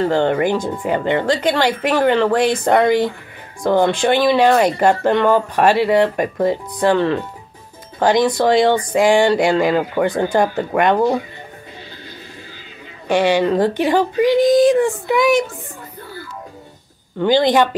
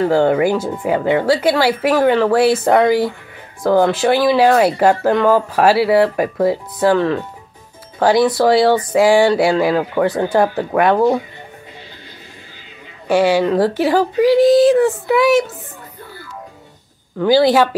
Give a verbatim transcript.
the arrangements they have there. Look at my finger in the way, sorry. So I'm showing you now, I got them all potted up. I put some potting soil, sand, and then of course on top the gravel. And look at how pretty the stripes. I'm really happy.